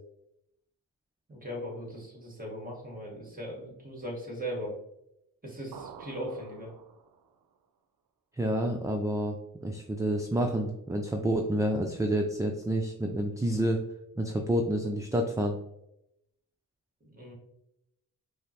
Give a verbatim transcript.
Okay, aber würdest du das selber machen? Weil es ja, du sagst ja selber, es ist viel aufwendiger. Ja, aber ich würde es machen, wenn es verboten wäre. Also ich würde jetzt, jetzt nicht mit einem Diesel, wenn es verboten ist, in die Stadt fahren. Mhm.